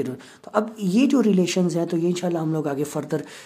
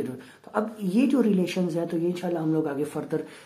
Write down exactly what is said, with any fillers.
तो अब ये जो रिलेशंस है तो ये इंशाल्लाह हम लोग आगे फर्दर